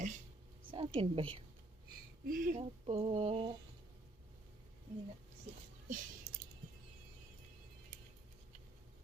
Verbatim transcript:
Sa akin ba yun? Opo. Hindi na.